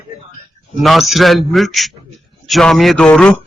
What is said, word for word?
Nasirel Mülk Camii'ye doğru